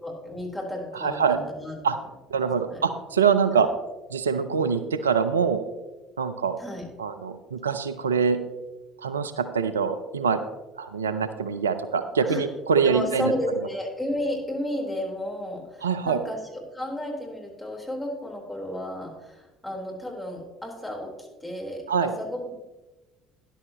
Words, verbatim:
わ見方が変わったんはいはい。だなってあ、思いなるほど。ますね。あ、それはなんか、実際向こうに行ってからも、なんか、はい。あの、昔これ楽しかったけど、今、あの、やんなくてもいいやとか、逆にこれやりあ、たいなそうでとかあります？すね。海海でも、はいはい。なんか、しょ考えてみると、小学校の頃は、あの、多分朝起きて、はい。朝ご